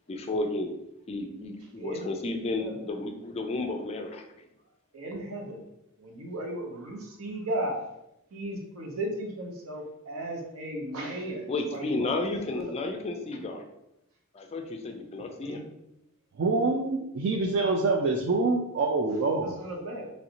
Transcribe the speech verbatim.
before he, he, he was conceived in the, the womb of Mary. In heaven, when you are when you see God, He's presenting Himself as a man. Wait, speak, now you can now you can see God. I thought you said you cannot see Him. Who? He presented Himself as who? Oh Lord. The Son of Man.